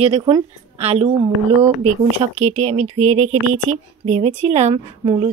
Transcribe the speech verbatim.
ये देखुन आलू मूलो बेगुन सब केटे आमी धुए रेखे दिएछि। भेबेछिलाम मूलो